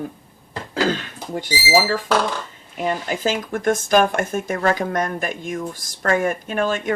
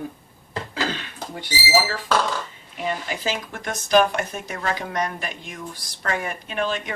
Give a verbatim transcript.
which is wonderful. And I think with this stuff, I think they recommend that you spray it, you know, like your